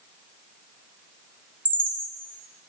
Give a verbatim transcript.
(no speech)